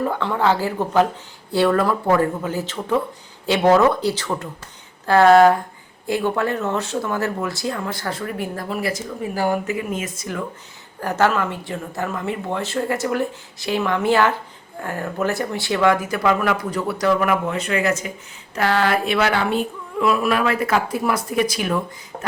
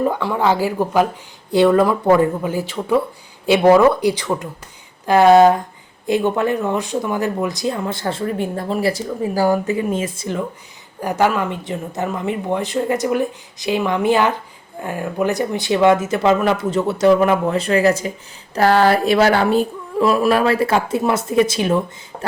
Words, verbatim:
হলো আমার আগের গোপাল, এ হলো আমার পরের গোপাল, এ ছোটো, এ বড়, এ ছোটো। তা এই গোপালের রহস্য তোমাদের বলছি। আমার শাশুড়ি বৃন্দাবন গেছিলো, বৃন্দাবন থেকে নিয়ে এসেছিলো তার মামির জন্য। তার মামির বয়স হয়ে গেছে বলে সেই মামি আর বলেছে আমি সেবা দিতে পারবো না, পুজো করতে পারবো না, বয়স হয়ে গেছে। তা এবার আমি ওনার বাড়িতে কার্তিক মাস থেকে ছিল, তা